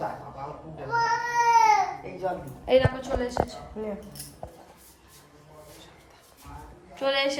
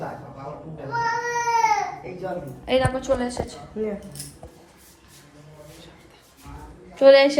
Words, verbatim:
এই দেখো চলে এসেছে চলে এসে